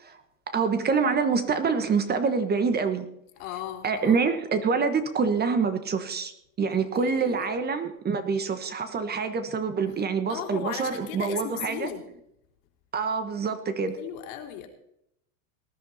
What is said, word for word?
هو بيتكلم عن المستقبل بس المستقبل البعيد قوي. اه آه، اه. ناس اتولدت كلها ما بتشوفش، يعني كل اوكي. العالم ما بيشوفش، حصل حاجة بسبب ال... يعني باظ اه، هو البشر علشان كده اسمه بوظوا حاجة. سيمو. اه بالظبط كده. حلو قوي.